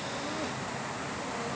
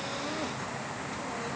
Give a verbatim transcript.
(no speech)